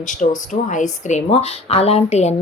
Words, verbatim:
French toast, ice cream అలాంటివన్నీ